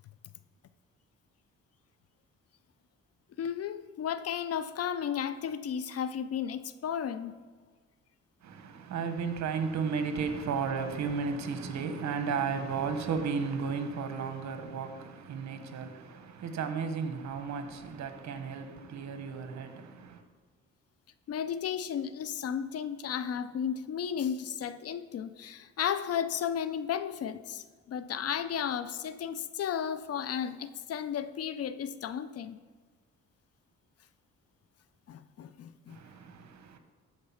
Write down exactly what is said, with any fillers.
Mm-hmm. What kind of calming activities have you been exploring? I've been trying to meditate for a few minutes each day, and I've also been going for longer walk in nature. It's amazing how much that can help clear your head. Meditation is something I have been meaning to set into. I've heard so many benefits, but the idea of sitting still for an extended period is daunting.